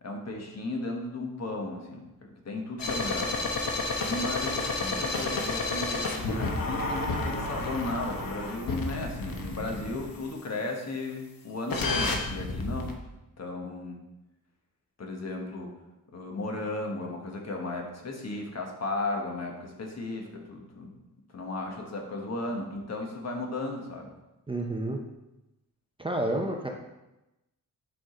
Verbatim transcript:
é um peixinho dentro de um pão, assim, porque tem tudo dentro. Tem várias coisas sazonal. O Brasil não é assim. No Brasil tudo cresce o ano todo, e aqui não. Então, por exemplo, morango é uma coisa que é uma época específica, aspargo é uma época específica, tu, tu, tu não acha outras épocas do ano. Então isso vai mudando, sabe? Uhum. Caramba, cara.